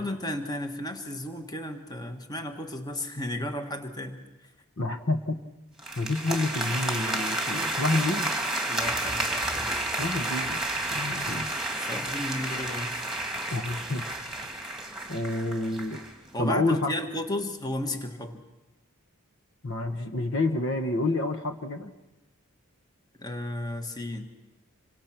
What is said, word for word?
برضه انت انت في نفس الزون كده، انت اشمعنى قطز بس؟ يعني جرب حد تاني. مفيش حل في دماغي صلاح الدين. لا خلاص اختار. صلاح الدين صلاح الدين. صلاح الدين من غير غيره. آه، هو طب بعد أول حرف. اغتيال قطز هو مسك الحكم. ما مش مش جاي في بالي، قول لي أول حرف كده. آه سين.